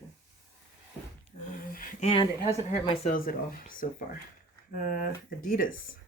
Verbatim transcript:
Uh, and it hasn't hurt my sales at all so far. Uh, Adidas.